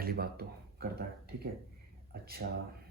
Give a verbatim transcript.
पहली बात तो करता है, ठीक है। अच्छा